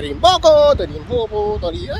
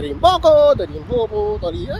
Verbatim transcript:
Dari boko, dari hobo, dari